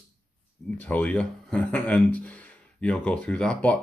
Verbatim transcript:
tell you and, you know, go through that. But